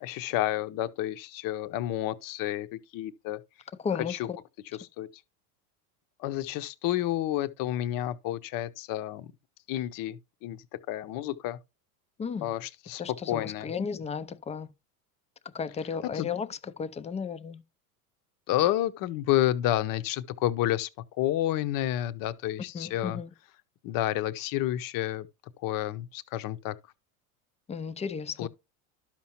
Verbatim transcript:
ощущаю, да, то есть, э, эмоции какие-то, Какую хочу музыку как-то слушаете? чувствовать. А зачастую это у меня получается инди инди такая музыка, М, а, что-то это что за музыка? Я спокойное. не знаю такое. Это какая-то рел Это, релакс какой-то, да, наверное? да, как бы, да, знаете, что-то такое более спокойное, да, то есть, Мгм, э, мгм. да, релаксирующее такое, скажем так. М, Пла интересно.